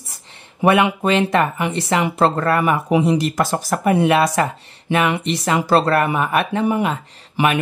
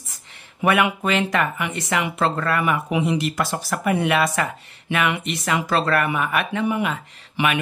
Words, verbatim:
Walang kwenta ang isang programa kung hindi pasok sa panlasa ng isang programa at ng mga